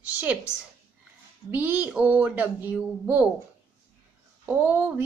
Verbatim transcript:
ships. B O W, bow. O V